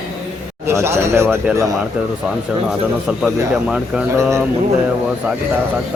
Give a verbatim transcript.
ಚಂಡೆ ವಾದ್ಯ ಎಲ್ಲ ಮಾಡ್ತಾಯಿದ್ರು ಸ್ವಾಮಿ ಶರಣ. ಅದನ್ನು ಸ್ವಲ್ಪ ವೀಡಿಯೋ ಮಾಡ್ಕೊಂಡು ಮುಂದೆ ಸಾಗ್ತಾ ಸಾಗ್ತಾ